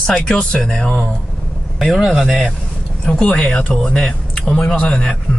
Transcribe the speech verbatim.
最強っすよね。うん。世の中ね、不公平やとね、思いますよね。うん。